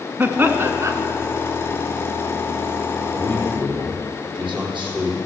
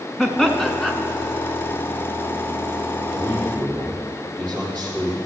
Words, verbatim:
He's on speed.